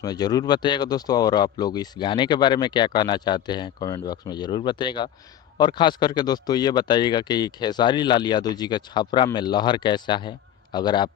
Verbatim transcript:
में ज़रूर बताइएगा दोस्तों। और आप लोग इस गाने के बारे में क्या कहना चाहते हैं कमेंट बॉक्स में ज़रूर बताइएगा। और ख़ास करके दोस्तों ये बताइएगा कि खेसारी लाल यादव जी का छपरा में लहर कैसा है। अगर आप